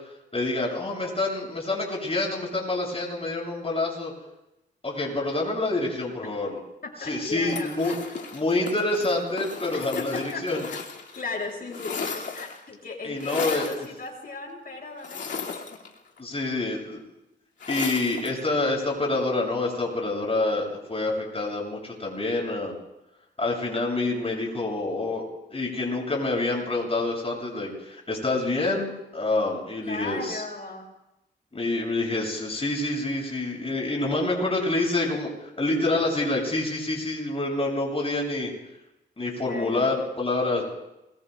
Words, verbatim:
le digan, oh, me están, me están acuchillando, me están balaceando, me dieron un balazo. Ok, pero dame la dirección, por favor. Sí, sí, muy, muy interesante, pero dame la dirección. Claro, sí, sí. Que y no la situación, pero dame. Sí, sí. Y esta, esta operadora, ¿no? Esta operadora fue afectada mucho también. Uh, al final me, me dijo, oh, y que nunca me habían preguntado eso antes, de, ¿estás bien? Uh, y le dije, y me dije, sí, sí, sí, sí. Y, y nomás me acuerdo que le hice como, literal así, like, sí, sí, sí, sí. No, no podía ni, ni formular palabras.